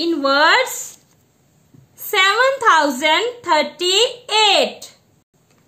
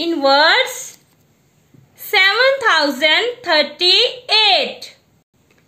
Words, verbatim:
In words, seven thousand thirty-eight.